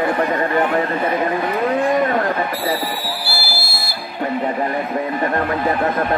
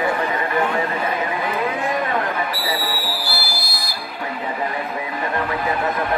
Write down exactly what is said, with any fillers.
Penjaga les tengah menjaga